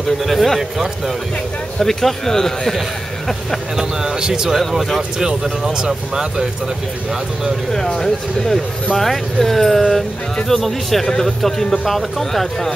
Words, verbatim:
doen, dan heb je ja. meer kracht nodig. Heb je kracht ja, nodig? Ja. En dan uh, als je iets wil hebben wat hard trilt en een handstaafformaat heeft, dan heb je een vibrator nodig. Ja, hartstikke leuk. Maar uh, dat wil nog niet zeggen dat, dat hij een bepaalde kant uit gaat.